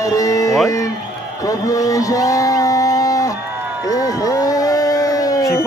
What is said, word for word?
What? She